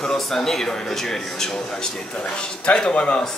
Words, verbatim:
クロスさんにいろいろジュエリーを紹介していただきたいと思います。